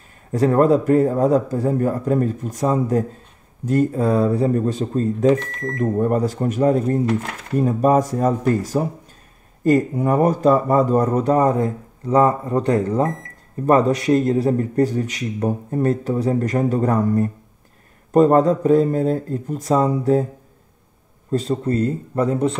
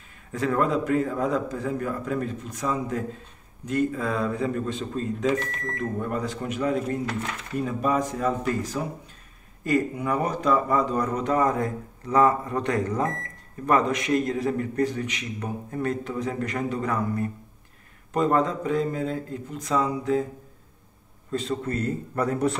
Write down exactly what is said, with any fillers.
Ad esempio vado a, pre vado a, per esempio, a premere il pulsante di eh, per esempio questo qui def due, vado a scongelare quindi in base al peso, e una volta vado a ruotare la rotella e vado a scegliere ad esempio il peso del cibo e metto per esempio cento grammi. Poi vado a premere il pulsante questo qui, vado a impostare